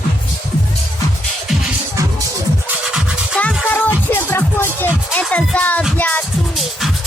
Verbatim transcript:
Там, короче, проходит этот зал для тур.